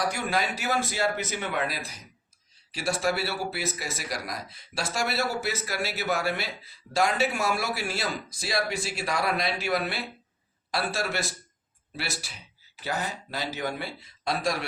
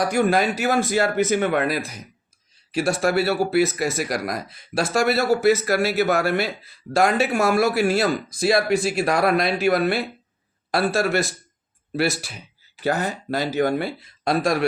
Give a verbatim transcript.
साथियों इक्यानवे सीआरपीसी में बढ़ने थे कि दस्तावेजों को पेश कैसे करना है। दस्तावेजों को पेश करने के बारे में दांडिक मामलों के नियम सीआरपीसी की धारा इक्यानवे में अंतर्वेष्ट है। क्या है? इक्यानवे में अंतर्वेष्ट